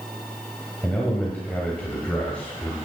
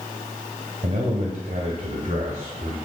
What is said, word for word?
An element added to the dress